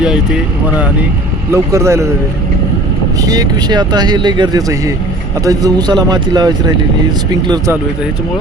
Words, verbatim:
जे आहे ते म्हणा आणि लवकर जायला जाईल ही एक विषय आता हे लय गरजेचं आहे. हे आता जर ऊसाला माती लावायची राहिली स्प्रिंकलर चालू आहे तर ह्याच्यामुळं